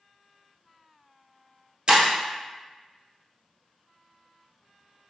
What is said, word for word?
(no speech)